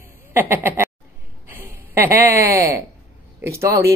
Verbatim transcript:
Estou ali.